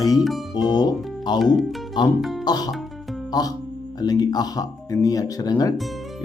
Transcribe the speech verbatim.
I, ഓ, ഔ, അം, അഹ. അഹ് അല്ലെങ്കിൽ അഹ എന്നീ അക്ഷരങ്ങൾ